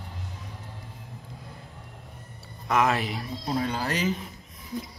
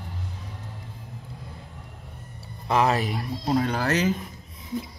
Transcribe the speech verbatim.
Ai, con này lấy